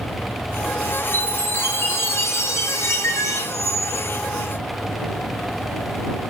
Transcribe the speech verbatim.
(no speech)